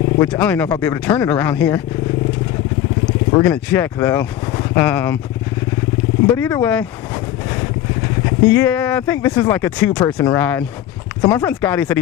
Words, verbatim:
which I don't even know if I'll be able to turn it around here. We're gonna check though. Um, but either way, yeah, I think this is like a two-person ride. So my friend Scotty said he